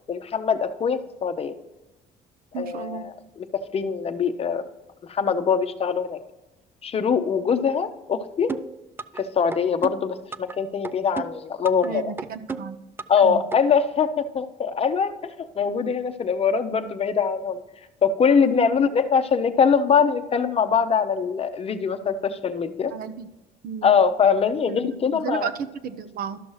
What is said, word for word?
ومحمد اخويا في السعوديه. ما شاء الله. آه، مسافرين بي... آه، محمد وبابا بيشتغلوا هناك. شروق وجوزها اختي في السعوديه برضو، بس في مكان تاني بعيد عن بابا وماما. ايوه مكان طبعا. اه انا انا موجوده هنا في الامارات برضو بعيده عنهم. فكل اللي بنعمله ان احنا عشان نكلم بعض نتكلم مع بعض على الفيديو مثلا السوشيال ميديا. على الفيديو. مم. اه فاهماني، غير كده بس انا ما اكيد بتتجمعوا.